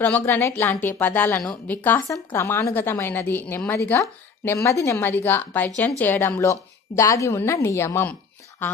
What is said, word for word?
Pomegranate లాంటి పదాలను వికాసం క్రమానుగతమైనది, నెమ్మదిగా నెమ్మది నెమ్మదిగా పరిచయం చేయడంలో దాగి ఉన్న నియమం.